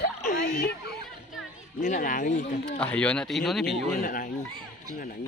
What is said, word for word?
Ini nak nangis. Ah, yo nak tino ni biu. Nak nangis. Nak nangis.